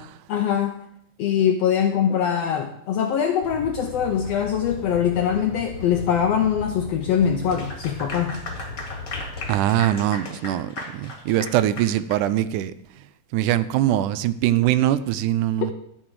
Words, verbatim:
Ajá. Y podían comprar, o sea, podían comprar muchas cosas los que eran socios, pero literalmente les pagaban una suscripción mensual a sus papás. Ah, no, pues no. Iba a estar difícil para mí que, que me dijeran, ¿cómo? ¿Sin pingüinos? Pues sí, no, no.